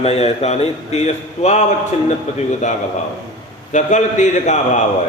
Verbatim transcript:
ऐसा नहीं, तेजस्वावच्छिन्न प्रतियोगिता का भाव, सकल तेज का भाव है।